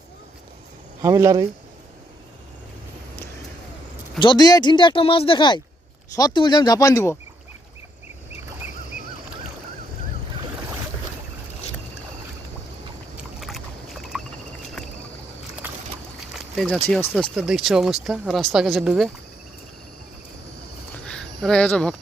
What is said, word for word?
হামিলারে যদি এই ঠিনটা একটা মাছ দেখায় সত্যি বলছি আমি ঝাপান দিব। এই যাচ্ছি আস্তে আস্তে, দেখছো অবস্থা রাস্তার কাছে ডুবে। আরে ভক্ত